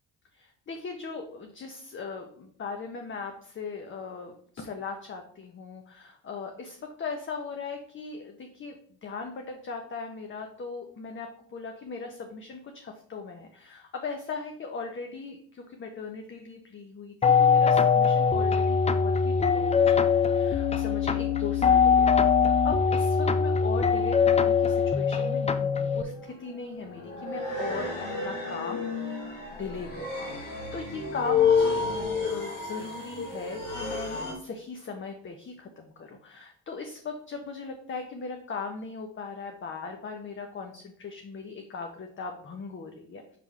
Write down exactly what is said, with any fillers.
देखिए, जो जिस अ, बारे में मैं आपसे अ, सलाह चाहती हूँ, अ, इस वक़्त तो ऐसा हो रहा है कि देखिए ध्यान भटक जाता है मेरा, तो मैंने आपको बोला कि मेरा सबमिशन कुछ हफ्तों में है। अब ऐसा है कि ऑलरेडी क्योंकि मैटरनिटी लीव ली हुई थी, तो मेरा सबमिशन ऑलरेडी बहुत ही डिले हो चुका है। समझिए एक दो साल डिले हो गया। अब इस वक़्त मैं और डिले करने की सिचुएशन में नहीं हूँ, वो स्थिति नहीं है मेरी कि मैं और अपना काम डिले करूँ। तो ये काम मुझे अ, ज़रूरी है कि मैं सही समय पे ही ख़त्म करूँ। तो इस वक़्त जब मुझे लगता है कि मेरा काम नहीं हो पा रहा है, बार-बार मेरा कंसंट्रेशन, मेरी एकाग्रता भंग हो रही है,